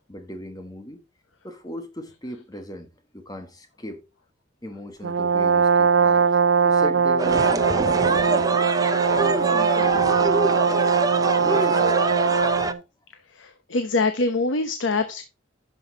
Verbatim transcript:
But during a movie, you're forced to stay present. You can't skip emotions the way you skip hours. You sit there with your eyes closed, frozen in anticipation. What is that? Exactly, movies traps